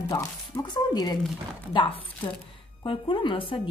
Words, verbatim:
Duff. Ma cosa vuol dire Daft? Qualcuno me lo sa dire?